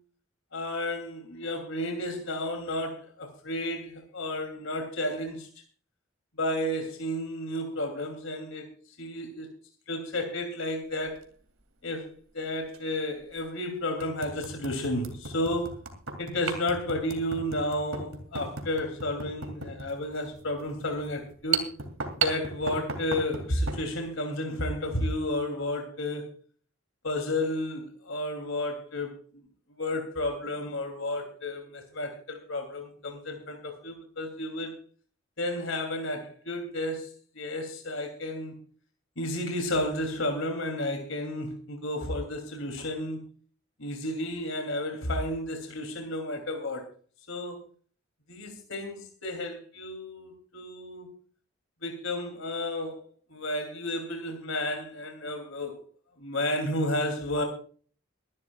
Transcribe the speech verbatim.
and your brain is now not afraid or not challenged by seeing new problems, and it see it looks at it like that if that uh, every problem has a solution, so it does not worry you now after solving having a problem solving attitude, that what uh, situation comes in front of you, or what uh, puzzle, or what uh, word problem, or what uh, mathematical problem comes in front of you, because you will then have an attitude, yes, yes, I can easily solve this problem, and I can go for the solution easily, and I will find the solution no matter what. So these things, they help you to become a valuable man, and a, a man who has work